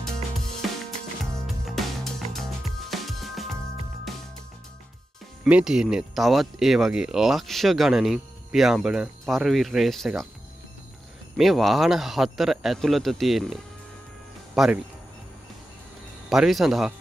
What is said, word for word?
මේ තියෙන්නේ තවත් ඒ වගේ ලක්ෂ ගණනින් පියාඹන පරවි රේස් එකක්. මේ වාහන හතර ඇතුළත තියෙන්නේ පරවි. පරවි සඳහා